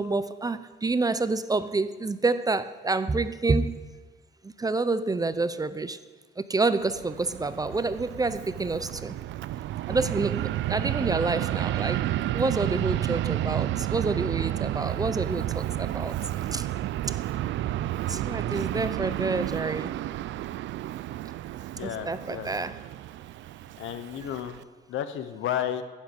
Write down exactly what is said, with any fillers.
of, ah, do you know I saw this update? It's better than breaking, because all those things are just rubbish. Okay, all the gossip of gossip about what where is it taking us to? I just feel not even their life now. Like, what's all the whole judge about? What's all the whole hate about? What's all the whole talks about? So like it's there for there, Jerry. It's Yeah, there for yeah. there. And you know, that is why